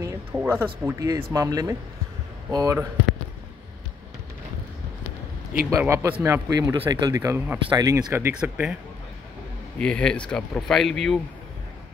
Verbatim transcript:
नहीं है, थोड़ा सा स्पोर्टी है इस मामले में। और एक बार वापस मैं आपको ये मोटरसाइकिल दिखा दूँ, आप स्टाइलिंग इसका देख सकते हैं। ये है इसका प्रोफाइल व्यू।